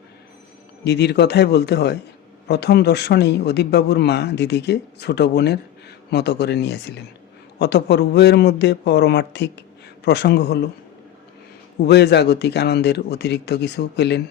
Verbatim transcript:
দিদির কথাই বলতে হয়, প্রথম দর্শনেই অদীপবাবুর মা দিদিকে ছোট বোনের মতো করে নিয়েছিলেন। অতঃপর উভয়ের মধ্যে পরমার্থিক প্রসঙ্গ হলো। উভয়ে জাগতিক আনন্দের অতিরিক্ত কিছু পেলেন।